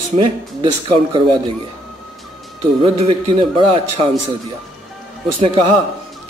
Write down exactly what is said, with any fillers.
इसमें डिस्काउंट करवा देंगे। तो वृद्ध व्यक्ति ने बड़ा अच्छा आंसर दिया। उसने कहा